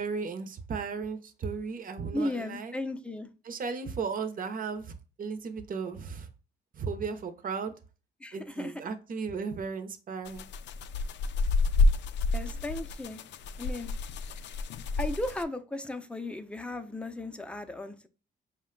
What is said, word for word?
very inspiring story. I will not Yes, lie, thank you. especially for us that have a little bit of phobia for crowd. It is actually very, very inspiring. Yes, thank you. I mean, I do have a question for you if you have nothing to add on to.